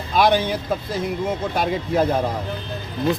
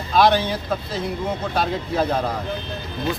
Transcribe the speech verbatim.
आ रही हैं तब से हिंदुओं को टारगेट किया जा रहा है।